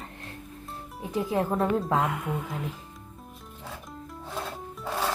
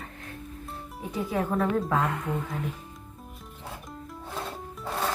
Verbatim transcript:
এটাকে এখন আমি বাটবো এখানে।